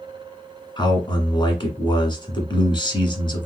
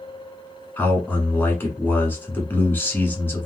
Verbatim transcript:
How unlike it was to the blue seasons of